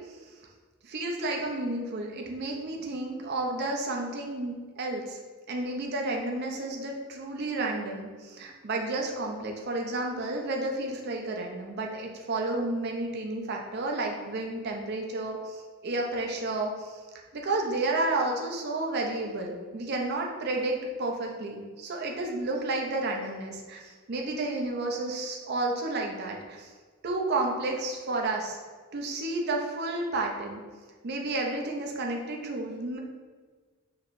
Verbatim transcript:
feels like a meaningful. It make me think of the something else, and maybe the randomness is the truly random, but just complex. For example, weather feels like a random, but it follow many tiny factor like wind, temperature, air pressure, because they are also so variable. We cannot predict perfectly. So it is look like the randomness. Maybe the universe is also like that, too complex for us to see the full pattern. Maybe everything is connected through